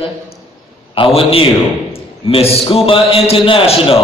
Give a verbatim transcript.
Our new Miss Scuba International.